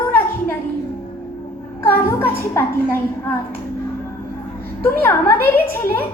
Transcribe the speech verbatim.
রাখি নাহি, কারো কাছে পাতি নাই হাত। তুমি আমাদেরই ছেলে,